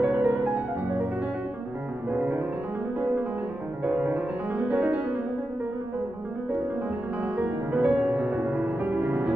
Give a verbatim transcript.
(no speech)